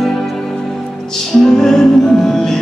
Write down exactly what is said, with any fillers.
千里